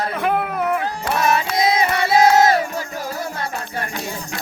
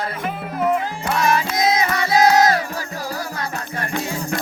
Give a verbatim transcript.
Hare